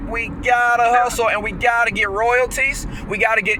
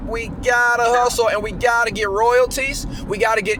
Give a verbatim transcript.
We gotta hustle and we gotta get royalties. We gotta get